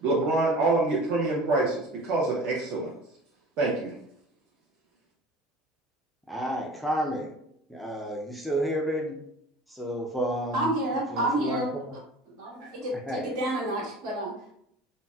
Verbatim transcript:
LeBron, all of them get premium prices because of excellence. Thank you. All right, Carmen, uh, you still here, baby? So, um, I'm here. I'm here. Take it, take it down a notch, but um,